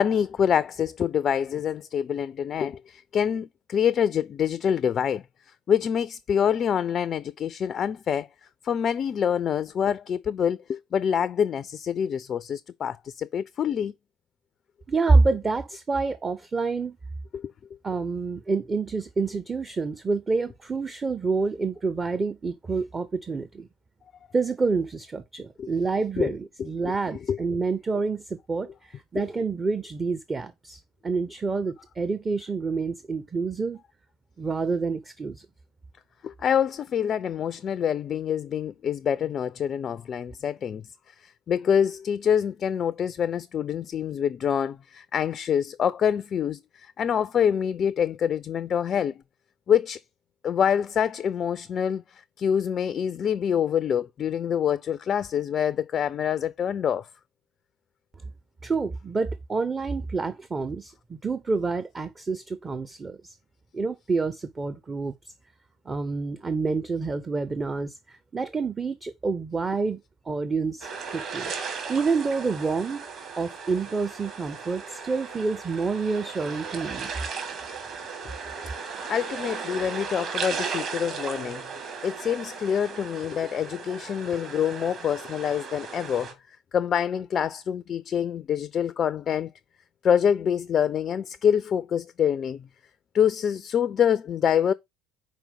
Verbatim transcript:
Unequal access to devices and stable internet can create a gi- digital divide, which makes purely online education unfair for many learners who are capable but lack the necessary resources to participate fully. Yeah, but that's why offline um, in, into institutions will play a crucial role in providing equal opportunity. Physical infrastructure, libraries, labs, and mentoring support that can bridge these gaps and ensure that education remains inclusive rather than exclusive. I also feel that emotional well-being is being is better nurtured in offline settings because teachers can notice when a student seems withdrawn, anxious, or confused and offer immediate encouragement or help, which while such emotional cues may easily be overlooked during the virtual classes where the cameras are turned off. True, but online platforms do provide access to counselors, you know, peer support groups, um, and mental health webinars that can reach a wide audience quickly. Even though the warmth of in person comfort still feels more reassuring to many. Ultimately, when we talk about the future of learning, it seems clear to me that education will grow more personalized than ever, combining classroom teaching, digital content, project based learning, and skill focused training to su- suit the diverse